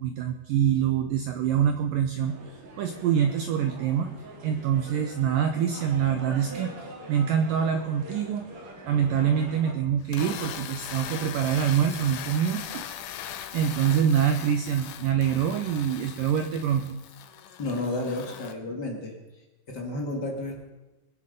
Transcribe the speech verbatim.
muy tranquilo, desarrollaba una comprensión pues pudiente sobre el tema. Entonces nada, Cristian, la verdad es que me ha encantado hablar contigo. Lamentablemente me tengo que ir porque pues tengo que preparar el almuerzo, no he comido. Entonces nada, Cristian, me alegró y espero verte pronto. No, no, dale, Oscar, igualmente. Estamos en contacto.